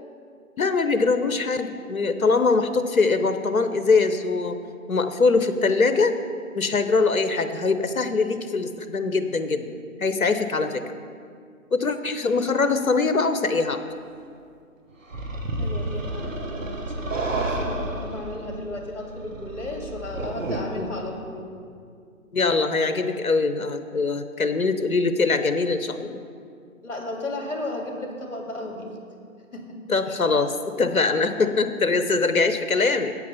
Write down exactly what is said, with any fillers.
لا ما بيجرالوش حاجة، م طالما محطوط في برطمان إزاز و ومقفول وفي التلاجة، مش هيجرى له أي حاجة، هيبقى سهل ليكِ في الاستخدام جدًا، جدًا، هيسعفِك على فكرة. وتروحي خ مخرّجة الصينية بقى وساقياها على طول. حلو أوي والله، أنا هاشوفها وهادخل وهاعملها دلوقتي، هاطلب الجلاش وه وهابدأ أعملها على طول. يالّا هيعجبِك أوي، آه، وهتكلميني تقولي لي طلع جميل إن شاء الله. لأ لو طلع حلو هاجيب لِك طبق بقى وأجي لِك. طب خلاص اتفقنا، ترجس ترجعيش في كلامي.